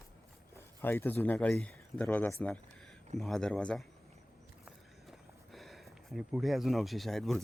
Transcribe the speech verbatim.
हा इथं जुन्या काळी दरवाजा असणार, महादरवाजा. आणि पुढे अजून अवशेष आहेत बुरुज.